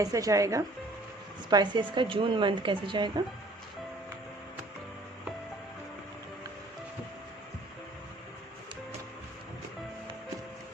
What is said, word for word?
कैसे जाएगा, स्पाइसेस का जून मंथ कैसे जाएगा।